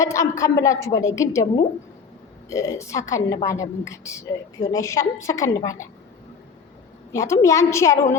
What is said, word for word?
በጣም ከምላችሁ በላይ ግን ደግሞ ሰከን ባለ መንገድ ቢሆን አይሻልም? ሰከን ባለ ምክንያቱም ያንቺ ያልሆነ